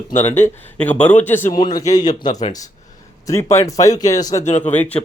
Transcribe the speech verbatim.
చెప్తున్నారండి. ఇక బరువు వచ్చేసి మూడున్నర కేజీ చెప్తున్నారు ఫ్రెండ్స్. త్రీ పాయింట్ ఫైవ్ కేజెస్గా దీని యొక్క వెయిట్ చెప్తున్నారు.